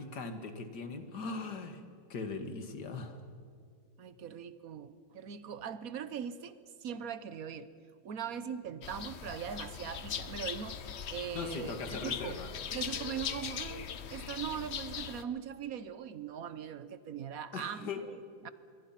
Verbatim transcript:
picante que tienen. ¡Ay, qué delicia! Ay, qué rico, qué rico. Al primero que dijiste, siempre me he querido ir. Una vez intentamos, pero había demasiada pizza. Me lo dijo. Eh, no, sí, toca hacer reserva. Jesús como dijo, como, esto no, no puedes tener mucha fila. Y yo, uy, no, a mí yo lo que tenía era hambre.